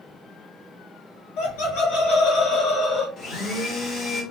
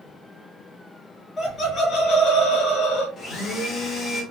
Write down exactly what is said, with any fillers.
(no speech)